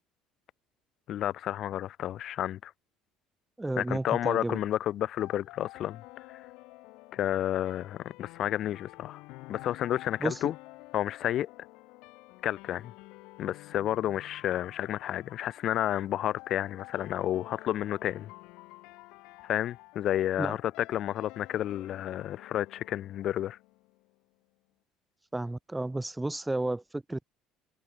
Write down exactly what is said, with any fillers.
لا بصراحة ما جربتهاش عنده. آه، انا كنت اول ممكن مرة اكل تعجبك. من باكل بافلو برجر اصلا. ك... بس ما عجبنيش بصراحة. بس هو سندوتش انا بص، اكلته. هو مش سيء. اكلته يعني. بس برضه مش مش اجمد حاجة، مش حاسس ان انا انبهرت يعني مثلا او هطلب منه تاني. فاهم؟ زي لا هارت اتاك لما طلبنا كده الفرايد تشيكن برجر. فاهمك اه، بس بص هو فكرة